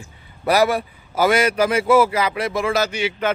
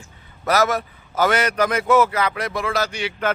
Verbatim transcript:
બરાબર. હવે તમે કહો કે આપણે બરોડાથી એકતા